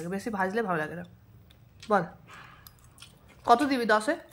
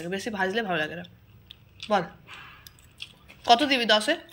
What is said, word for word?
বেশি ভাজলে ভালো লাগে না। বল কত দিবি? দশে?